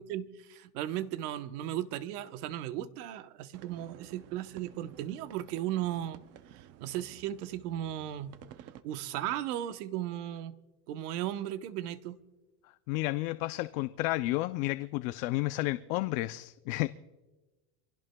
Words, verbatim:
Realmente no, no me gustaría, o sea, no me gusta así como ese clase de contenido porque uno, no sé, se siente así como usado, así como, como es hombre. ¿Qué opinas tú? Mira, a mí me pasa al contrario, mira qué curioso, a mí me salen hombres